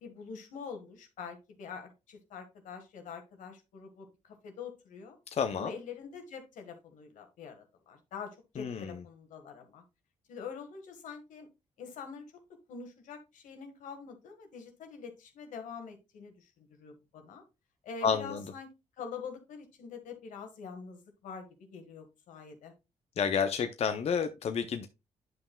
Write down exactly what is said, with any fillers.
bir buluşma olmuş. Belki bir ar çift arkadaş ya da arkadaş grubu bir kafede oturuyor ama Tamam. ellerinde cep telefonuyla bir aradalar. Daha çok cep Hımm. telefonundalar ama. Şimdi öyle olunca sanki insanların çok da konuşacak bir şeyinin kalmadığı ve dijital iletişime devam ettiğini düşündürüyor bu bana. Eee, biraz Anladım. sanki kalabalıklar içinde de biraz yalnızlık var gibi geliyor bu sayede. Ya, gerçekten de tabii ki